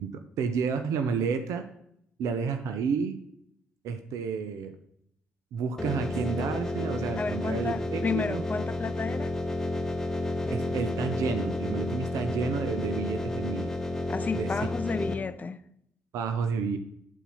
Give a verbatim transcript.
Te llevas la maleta, la dejas ahí, este, buscas a quién dársela, o A sea, ver, comprar ¿cuánta, el ticket, primero, cuánta plata era? es- está lleno, el maletín está lleno de, de billetes de mil, Así, de fajos de cien, billete. bajos de billetes.